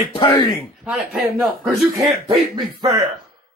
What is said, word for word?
I paid him. I didn't pay him nothing. Because you can't beat me fair.